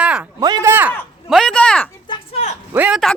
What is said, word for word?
뭘 가? 뭘 가? 왜 딱